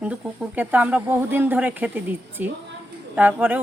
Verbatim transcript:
কিন্তু কুকুরকে তো আমরা বহুদিন ধরে খেতে দিচ্ছি, তারপরে